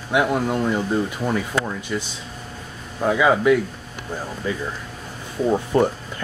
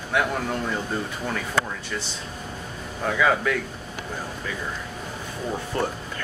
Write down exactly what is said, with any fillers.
That one only will do twenty-four inches, but I got a big, well, bigger four foot